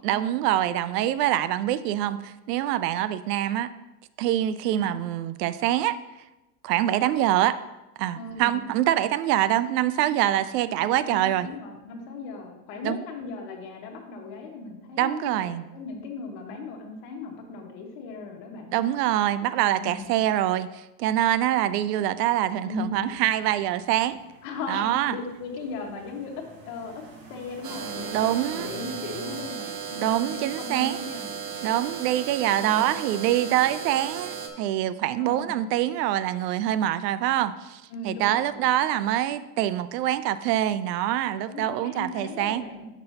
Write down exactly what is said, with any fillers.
Đúng rồi, đồng ý. Với lại bạn biết gì hông? Nếu mà bạn ở Việt Nam á, thi khi mà, ừm, trời sáng á, khoảng bảy tám giờ á, à, hông, hổng tới bảy tám giờ đâu, năm sáu giờ là xe chạy quá trời rồi. Đúng. năm sáu giờ là gà đã bắt đầu gáy là mình thấy Đúng rồi. có những cái người mà bán đồ ăn sáng họ bắt đầu đẩy xe ra rồi đó bạn. Đúng rồi, bắt đầu là kẹt xe rồi, cho nên á là đi du lịch á là thường thường khoảng Ừm. hai ba giờ sáng, đó. Đi đi cái giờ mà giống như ít, ờ, ít xe, đúng hông? Để cho Đúng. tiện di chuyển, đúng hông bạn? Đúng, chính Công xác. nhận nha. Đúng, đi cái giờ đó thì đi tới sáng thì khoảng bốn năm tiếng rồi là người hơi mệt rồi, phải hông? Thì Ừm, đúng tới lúc rồi. đó là mới tìm một cái quán cà phê, đó, lúc Đúng đó rồi, uống cà ăn phê sáng. sáng.